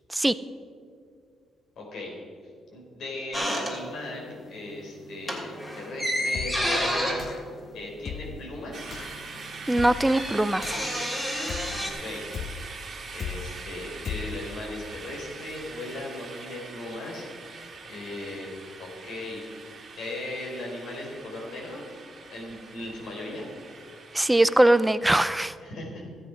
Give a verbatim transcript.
Sí. Ok. Del animal, este, terrestre, aéreo, eh, ¿tiene plumas? No tiene plumas. Ok. Este, el animal es terrestre, vuela, no tiene plumas. Eh, ok. ¿El animal es de color negro? En, en su mayoría. Sí, es color negro.